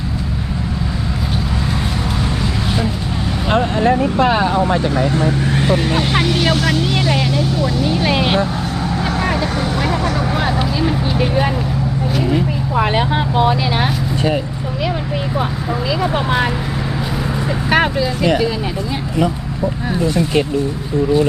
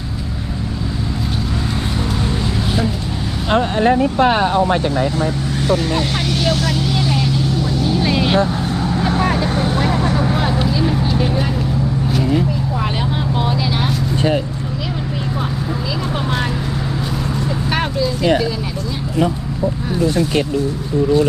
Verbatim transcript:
แล้วนี่ป้าเอามาจากไหนมาต้นนี้พันเดียวกันนี่แหละในสวนนี้แหละเนี่ยป้าจะปลูกไว้ให้พ่อน้องว่าตรงนี้มันกี่เดือนตรงนี้มันปีกว่าแล้วห้ากอเนี่ยนะใช่ตรงนี้มันปีกว่าตรงนี้ก็ประมาณสิบเก้าเดือนสิบเดือนเนี่ยตรงเนี้ยเนาะดูสังเกตดูดูรู้